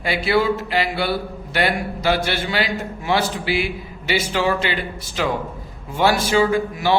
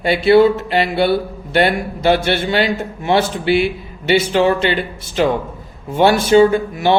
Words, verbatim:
acute angle, then the judgment must be distorted. Stop. One should not